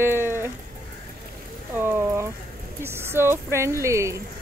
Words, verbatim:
Oh, he's so friendly.